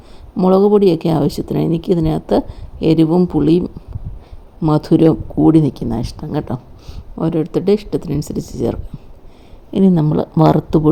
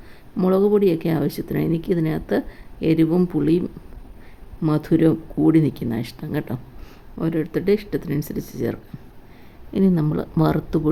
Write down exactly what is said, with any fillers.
മുളക് പൊടിയൊക്കെ ആവശ്യത്തിന്. എനിക്കിതിനകത്ത് എരിവും പുളിയും മധുരവും കൂടി നിൽക്കുന്ന ഇഷ്ടം കേട്ടോ. ഓരോരുത്തരുടെ ഇഷ്ടത്തിനനുസരിച്ച് ചേർക്കാം. ഇനി നമ്മൾ വറുത്ത്